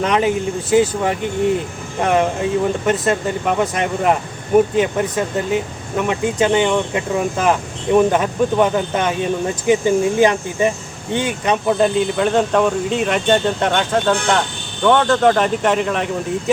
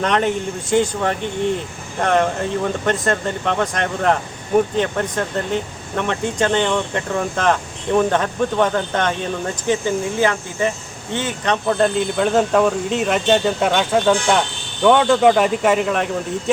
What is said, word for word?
ನಾಳೆ ಇಲ್ಲಿ ವಿಶೇಷವಾಗಿ ಈ ಈ ಒಂದು ಪರಿಸರದಲ್ಲಿ ಬಾಬಾ ಸಾಹೇಬರ ಮೂರ್ತಿಯ ಪರಿಸರದಲ್ಲಿ ನಮ್ಮ ಟಿ ಚೆನ್ನಯ್ಯವರು ಕಟ್ಟಿರುವಂಥ ಈ ಒಂದು ಅದ್ಭುತವಾದಂಥ ಏನು ನಚಿಕೇತನ ನಿಲಯ ಅಂತಿದೆ. ಈ ಕಾಂಪೌಂಡಲ್ಲಿ ಇಲ್ಲಿ ಬೆಳೆದಂಥವರು ಇಡೀ ರಾಜ್ಯಾದ್ಯಂತ ರಾಷ್ಟ್ರಾದ್ಯಂತ ದೊಡ್ಡ ದೊಡ್ಡ ಅಧಿಕಾರಿಗಳಾಗಿ ಒಂದು ಇತಿಹಾಸ